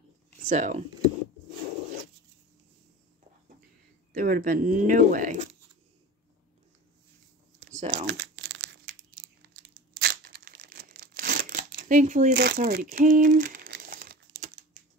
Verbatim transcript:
So there would have been no way. So thankfully that's already came.